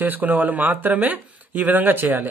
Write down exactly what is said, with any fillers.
చేసుకునే వాళ్ళు మాత్రమే ఈ విధంగా చేయాలి.